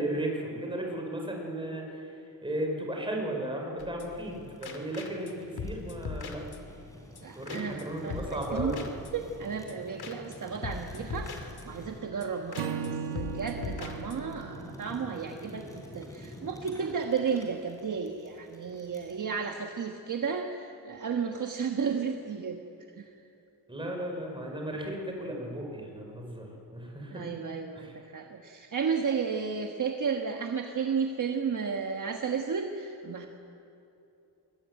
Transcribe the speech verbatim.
الريكفورد هنا الريكفورد مثلا آه بتبقى حلوه ده بتاع مفيد لكن الفسيخ ما لا ورينا بتبقى صعبه قوي. انا لا استغربت على الفسيخه وعايزك تجرب بجد طعمها طعمه هيعجبك جدا. ممكن تبدا بالرنجه كبدايه يعني هي على خفيف كده قبل ما تخش على الفسيخ. لا لا لا انا مناخيري بتاكل قبل بوقي احنا بنهزر. ايوه ايوه اعمل زي فاكر احمد حلمي فيلم عسل اسود